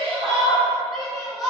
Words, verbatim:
(no speech)